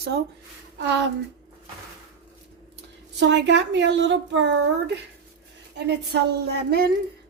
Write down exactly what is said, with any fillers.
So, um, so I got me a little bird, and it's a lemon